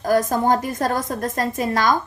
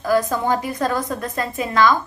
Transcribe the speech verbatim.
समूहातील सर्व सदस्यांचे नाव